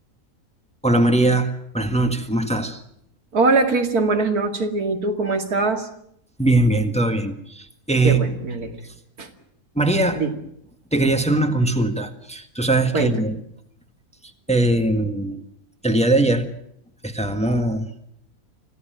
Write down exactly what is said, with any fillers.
Hola María, buenas noches, ¿cómo estás? Hola Cristian, buenas noches. Bien, ¿y tú cómo estás? Bien, bien, todo bien. Qué bueno, Eh, me alegra. María, Di, te quería hacer una consulta. Tú sabes que cuéntame. eh, el día de ayer estábamos